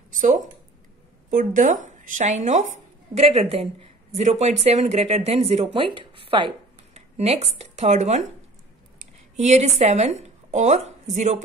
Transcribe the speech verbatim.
So put the sign of greater than. zero point seven greater than zero point five. Next, third one. Here is seven or zero point five.